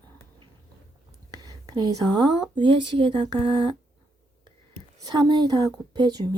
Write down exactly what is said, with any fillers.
그래서 위의 식에다가 삼을 다 곱해주면